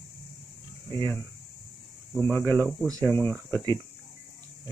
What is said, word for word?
Ayan. Gumagalaw po siya mga kapatid.